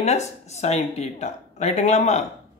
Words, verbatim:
minus sin theta. ரைட்டுங்களாமா?